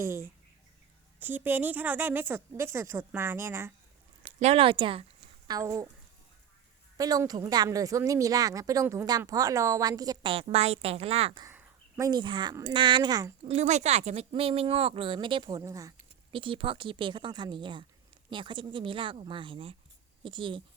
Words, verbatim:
คีเปนี่ถ้าเราได้เม็ดสดเม็ดสดๆมาเนี่ยนะแล้วเราจะเอาไปลงถุงดำเลยส่วนไม่มีรากนะไปลงถุงดำเพราะรอวันที่จะแตกใบแตกรากไม่มีทางนานค่ะหรือไม่ก็อาจจะไม่ไม่ไม่งอกเลยไม่ได้ผลค่ะวิธีเพาะคีเปเขาต้องทำอย่างนี้ค่ะเนี่ยเขาจะจะมีรากออกมาเห็นไหมวิธี